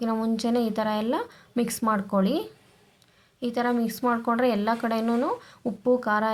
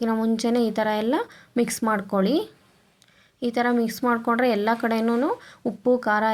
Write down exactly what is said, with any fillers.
ಇದಕ್ಕಿಂತ ಮುಂಚೆನೇ ಈ ಥರ ಎಲ್ಲ ಮಿಕ್ಸ್ ಮಾಡ್ಕೊಳ್ಳಿ. ಈ ಥರ ಮಿಕ್ಸ್ ಮಾಡಿಕೊಂಡ್ರೆ ಎಲ್ಲ ಕಡೆನೂ ಉಪ್ಪು ಖಾರ